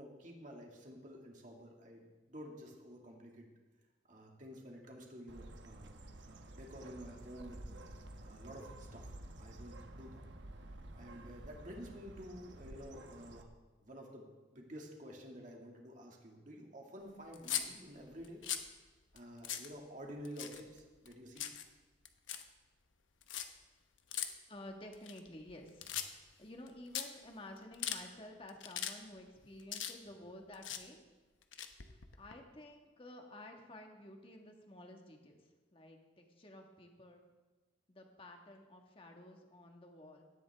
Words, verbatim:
keep my life simple and sober. I don't just overcomplicate uh, things when it comes to you know, uh, uh, decorating my home with uh, a lot of stuff. I don't do that. And uh, that brings me to uh, you know uh, one of the biggest questions that I wanted to ask you. Do you often find beauty in everyday, uh, you know, ordinary objects that you see? Uh, definitely, yes. You know, even imagining myself as someone who experiences the world that way, I think uh, I find beauty in the smallest details, like texture of paper, the pattern of shadows on the wall,